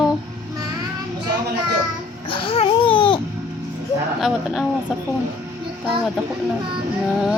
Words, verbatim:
Tawad, tanawa sa phone. Tawad ako na.